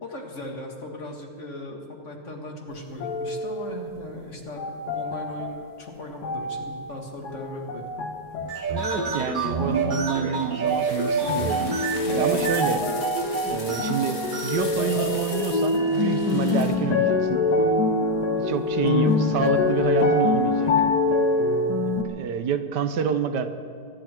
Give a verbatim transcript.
O da güzeldi aslında. Birazcık e, Fortnite'tan daha çok hoşuma gitmişti ama yani işte online oyun çok oynamadığım için daha sonra devam etmedim. Evet yani oyun online oyun ama şöyle e, şimdi Riot oyunlarını oynuyorsan büyük ihtimalle erken öleceksin. Çok şeyin yok, sağlıklı bir hayatın olmayacak. E, ya kanser olma